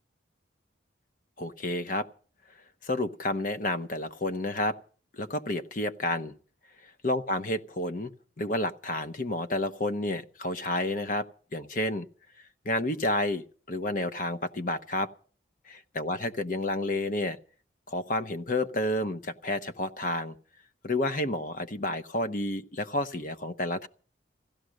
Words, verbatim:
โอเคครับสรุปคำแนะนำแต่ละคนนะครับแล้วก็เปรียบเทียบกันลองถามเหตุผลหรือว่าหลักฐานที่หมอแต่ละคนเนี่ยเขาใช้นะครับอย่างเช่นงานวิจัยหรือว่าแนวทางปฏิบัติครับแต่ว่าถ้าเกิดยังลังเลเนี่ยขอความเห็นเพิ่มเติมจากแพทย์เฉพาะทางหรือว่าให้หมออธิบายข้อดีและข้อเสียของแต่ละ